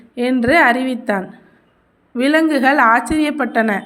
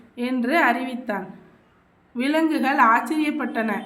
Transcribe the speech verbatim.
என்று அறிவித்தான். விலங்குகள் ஆச்சரியப்பட்டன.